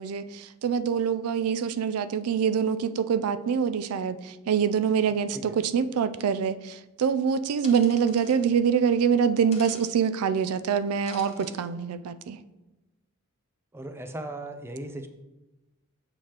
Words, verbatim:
मुझे, तो मैं दो लोगों का यही सोचने लग जाती हूँ कि ये दोनों की तो कोई बात नहीं हो रही शायद, या ये दोनों मेरे अगेंस्ट ठीक तो है। कुछ नहीं प्लॉट कर रहे। तो वो चीज़ बनने लग जाती है और धीरे-धीरे करके मेरा दिन बस उसी में खाली हो जाता है और मैं और कुछ काम नहीं कर पाती। और ऐसा यही सिच